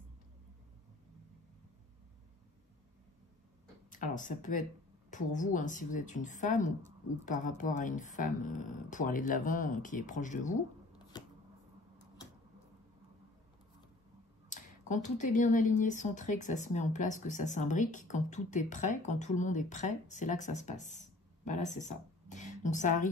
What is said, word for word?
Alors, ça peut être pour vous, hein, si vous êtes une femme, ou, ou par rapport à une femme euh, pour aller de l'avant, euh, qui est proche de vous. Quand tout est bien aligné, centré, que ça se met en place, que ça s'imbrique, quand tout est prêt, quand tout le monde est prêt, c'est là que ça se passe. Bah là, c'est ça. Donc, ça arrive